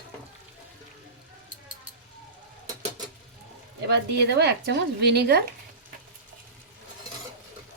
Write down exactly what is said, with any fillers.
এবার দিয়ে দেবো এক চামচ ভিনেগার।